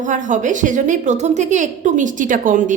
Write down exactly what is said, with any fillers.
ব্যবহার হবে, সেজন্যই প্রথম থেকে একটু মিষ্টিটা কম দিন।